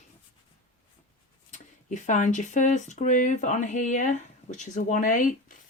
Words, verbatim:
You find your first groove on here, which is a one eighth.